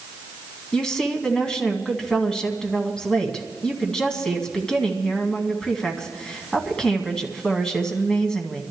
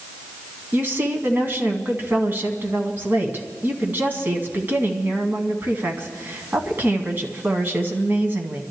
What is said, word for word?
You see, the notion of good fellowship develops late. You can just see its beginning here among the prefects. Up at Cambridge it flourishes amazingly.